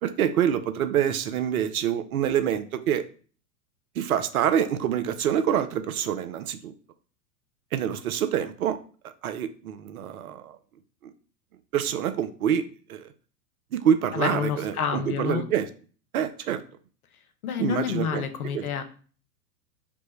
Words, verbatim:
Perché quello potrebbe essere invece u un elemento che ti fa stare in comunicazione con altre persone innanzitutto e nello stesso tempo, uhm, hai una mhmm, persone con cui ehm, di cui Avere parlare, uno ehm, con cui scambio, parlare no? eh, eh certo. Beh, non è Immagino che male anche come ques idea.